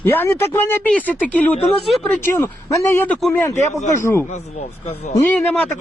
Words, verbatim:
Я не так, мене бісять такі люди. Назви причину. У мене є документи, я покажу. Назвав, сказав. Ні, нема такого.